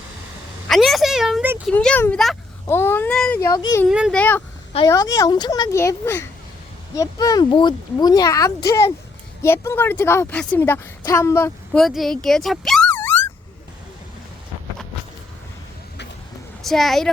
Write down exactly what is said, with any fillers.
안녕하세요 여러분들, 김재호입니다. 오늘 여기 있는데요. 아, 여기 엄청나게 예쁜 예쁜 뭐 뭐냐 아무튼 예쁜 거를 제가 봤습니다. 자, 한번 보여드릴게요. 자, 뿅! 자, 이렇게